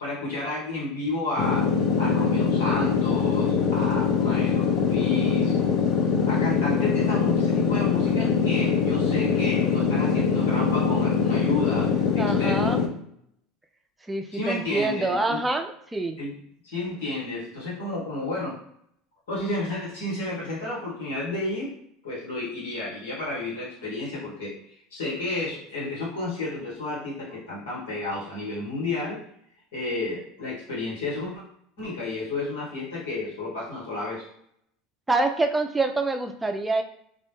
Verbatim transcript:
para escuchar aquí en vivo a, a Romeo Santos, a Maestro Ruiz, a cantantes de esa tipo de música que yo sé que no están haciendo trampa con alguna ayuda. Ajá. Sí, sí, ¿Sí te entiendo. Ajá, sí. Sí, sí entiendes. Entonces, como, como bueno, o si se, me, si se me presenta la oportunidad de ir, pues lo iría, iría para vivir la experiencia, porque sé que es, esos conciertos de esos artistas que están tan pegados a nivel mundial, eh, la experiencia es única y eso es una fiesta que solo pasa una sola vez. ¿Sabes qué concierto me gustaría ir?